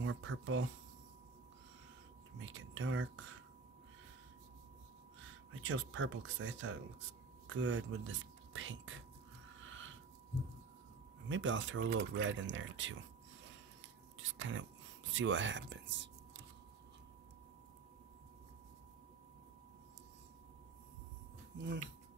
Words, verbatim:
more purple to make it dark. I chose purple because I thought it looks good with this pink. Maybe I'll throw a little red in there too. Just kind of see what happens. Mm.